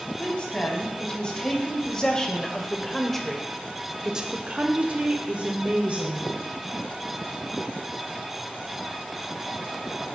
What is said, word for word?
Since then, it has taken possession of the country. Its fecundity is amazing.